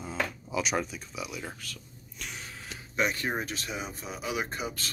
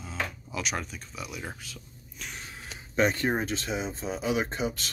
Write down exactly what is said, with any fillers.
Uh, I'll try to think of that later. So back here I just have uh, other cups